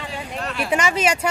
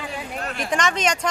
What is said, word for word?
कितना भी अच्छा